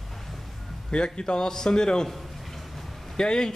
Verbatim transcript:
E aqui tá o nosso sandeirão. E aí a gente